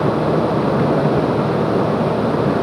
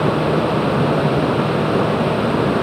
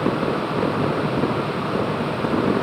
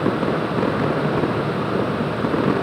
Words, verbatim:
(no speech)